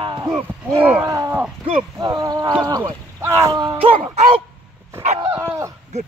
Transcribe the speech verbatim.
Good boy. Good boy. Good boy. Come on. Out. Good.